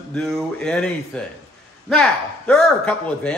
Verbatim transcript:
do anything. Now, there are a couple of advantages.